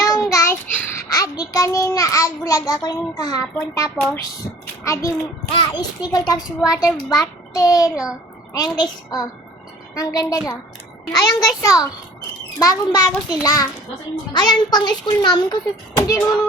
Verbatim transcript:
Hello guys, adi kanina aglag ako yung kahapon tapos adi uh, sticker tapos water bottle oh. Ayan guys oh. Ang ganda no. Ayan guys oh. Bagong-bago sila. Ayan pang school namin kasi hindi naman